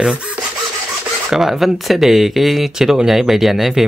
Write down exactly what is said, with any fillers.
Các bạn vẫn sẽ để cái chế độ nháy bảy đèn này về